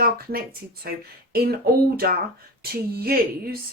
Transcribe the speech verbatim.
are connected to in order to use